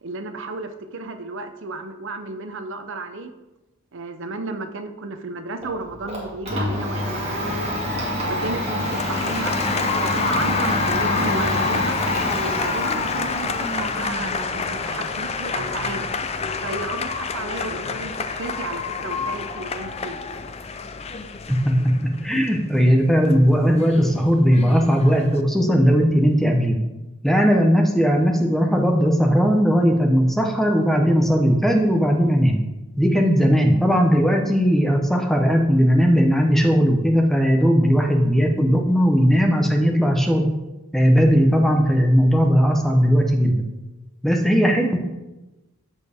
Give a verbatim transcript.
اللي انا بحاول افتكرها دلوقتي واعمل منها اللي اقدر عليه. آه زمان لما كان كنا في المدرسه ورمضان بيجي علينا واحنا يعني فعلا وقت وقت السحور بيبقى اصعب وقت، خصوصا لو انت نمتي قبليه. لا انا من نفسي عن نفسي بروح ابدا سهران لغايه ما اتسحر وبعدين اصلي الفجر وبعدين انام. دي كانت زمان. طبعا دلوقتي اتسحر قبل ما انام لان عندي شغل وكده، فيا دوب الواحد بياكل لقمه وينام عشان يطلع الشغل بدري. طبعا الموضوع بقى اصعب دلوقتي جدا، بس هي حته